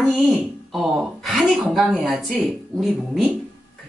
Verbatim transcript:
간이 어 간이 건강해야지 우리 몸이